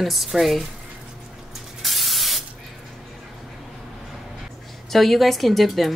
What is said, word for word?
gonna spray. So you guys can dip them.